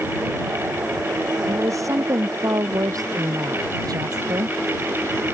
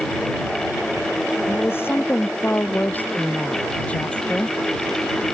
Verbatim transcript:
There is something far worse than that, Jasper.